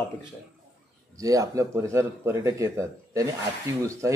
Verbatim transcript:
अपेक्षा आहे. जे आपल्या परिसरात पर्यटक येतात त्यांनी अति उत्साही